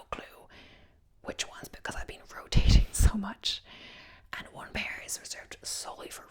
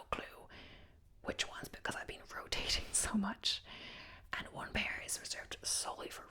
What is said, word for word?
clue which ones because I've been rotating so much. And one pair is reserved solely for